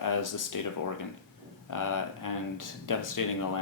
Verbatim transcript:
as the state of Oregon uh, and devastating the land.